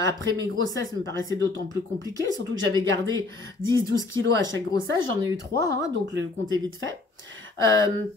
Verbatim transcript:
après mes grossesses me paraissait d'autant plus compliqué, surtout que j'avais gardé dix douze kilos à chaque grossesse, j'en ai eu trois, hein, donc le compte est vite fait. Euh,